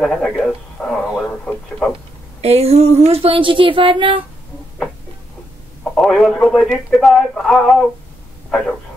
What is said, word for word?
ahead, I guess. I don't know, whatever floats your boat. Hey, who who's playing G T A five now? Oh, he wants to go play G T A five? Oh! I jokes.